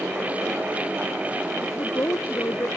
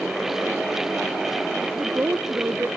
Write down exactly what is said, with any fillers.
The boat will go